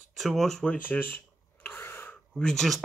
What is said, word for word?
to us, which is we just